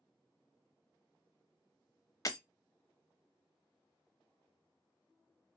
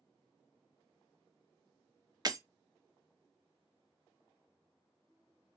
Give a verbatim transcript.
(no speech)